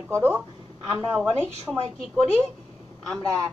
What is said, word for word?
করো। আমরা অনেক সময় কি করি, আমরা